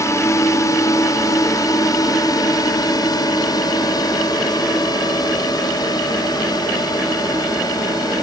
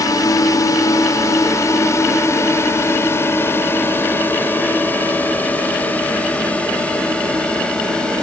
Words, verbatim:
(no speech)